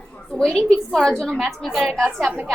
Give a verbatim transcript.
তো wedding fix করার জন্য ম্যাচ মেকারের কাছে আপনাকে